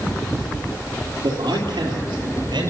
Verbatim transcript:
But I cannot